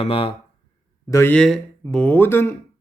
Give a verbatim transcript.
아마 너희의 모든